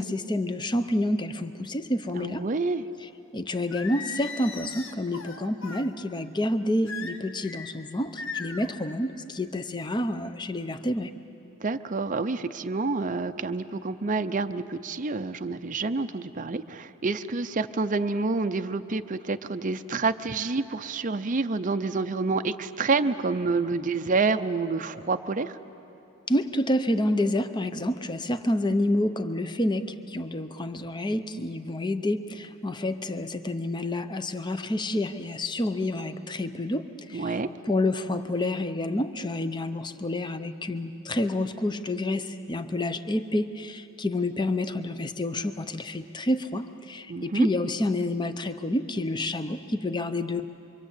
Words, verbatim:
un système de champignons qu'elles font pousser, ces Ah fourmis-là. ouais? Et tu as également certains poissons, comme l'hippocampe mâle, qui va garder les petits dans son ventre et les mettre au monde, ce qui est assez rare euh, chez les vertébrés. D'accord. Ah oui, effectivement, heu, qu'un hippocampe mâle garde les petits, heu, j'en avais jamais entendu parler. Est-ce que certains animaux ont développé peut-être des stratégies pour survivre dans des environnements extrêmes comme, heu, le désert ou le froid polaire? Oui, tout à fait. Dans le désert, par exemple, tu as certains animaux comme le fennec qui ont de grandes oreilles qui vont aider en fait euh, cet animal-là à se rafraîchir et à survivre avec très peu d'eau. Ouais, Pour le froid polaire également, tu as eh bien l'ours polaire avec une très grosse couche de graisse et un pelage épais qui vont lui permettre de rester au chaud quand il fait très froid. Et puis il y a mmh. aussi un animal très connu qui est le chameau qui peut garder de